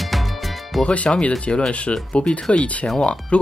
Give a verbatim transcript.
我和小米的结论是，不必特意前往。如果